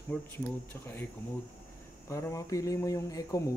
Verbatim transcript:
sports mode, tsaka eco mode. Para mapili mo yung eco mode,